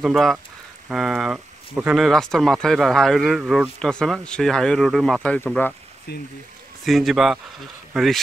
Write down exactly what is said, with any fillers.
তোমরা ওখানে রাস্তার মাথায় হাইওয়ে রোড আছে না, সেই হাইওয়ে রোডের মাথায় তোমরা সিএনজি বা রিক্সা